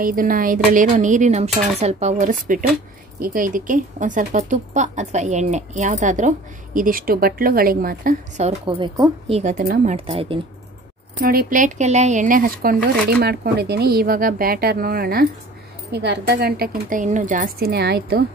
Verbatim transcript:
ಇದನ್ನ ಇದರಲ್ಲಿರೋ ನೀರಿನ ಅಂಶ ಒಂದು ಸ್ವಲ್ಪ ಒರೆಸ್ಬಿಟ್ಟು ಈಗ ಇದಕ್ಕೆ ಒಂದು ಸ್ವಲ್ಪ ತುಪ್ಪ ಅಥವಾ ಎಣ್ಣೆ ಯಾವುದಾದ್ರೂ ಇದಿಷ್ಟು ಬಟ್ಲುಗಳಿಗೆ ಮಾತ್ರ ಸವರ್ಕೋಬೇಕು. ಈಗ ಅದನ್ನು ಮಾಡ್ತಾ ಇದ್ದೀನಿ ನೋಡಿ. ಪ್ಲೇಟ್ಗೆಲ್ಲ ಎಣ್ಣೆ ಹಚ್ಕೊಂಡು ರೆಡಿ ಮಾಡ್ಕೊಂಡಿದ್ದೀನಿ. ಇವಾಗ ಬ್ಯಾಟರ್ ನೋಡೋಣ. ಈಗ ಅರ್ಧ ಗಂಟೆಗಿಂತ ಇನ್ನೂ ಜಾಸ್ತಿನೇ ಆಯಿತು.